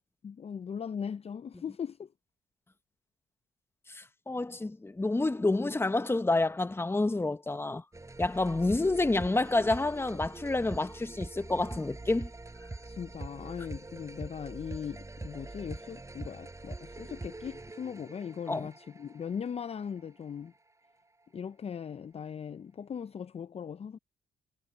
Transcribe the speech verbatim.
어, 놀랐네, 좀. 어, 진 너무 너무 잘 맞춰서 나 약간 당황스러웠잖아. 약간 무슨 색 양말까지 하면 맞추려면 맞출 수 있을 것 같은 느낌? 진짜, 아니, 그 내가 이, 뭐지, 이 수, 뭐야, 뭐야, 수수께끼? 스무고개? 이걸 내가 어, 지금 몇 년 만에 하는데 좀, 이렇게 나의 퍼포먼스가 좋을 거라고 상상.